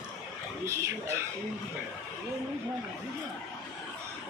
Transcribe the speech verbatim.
你是说还是你们？我没看到，你看。